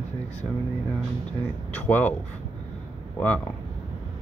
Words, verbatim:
six, seven, eight, nine, ten, twelve. Wow.